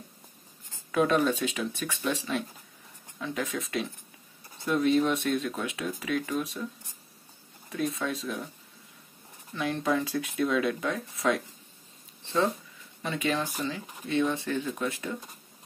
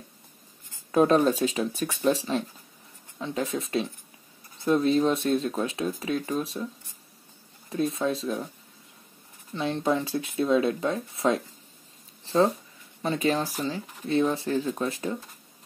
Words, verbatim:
total resistance six plus nine ante fifteen. So V O C is equals to three twos three fives కదా, nine point six divided by five. So మనకి ఏమొస్తుంది, V O C is equals to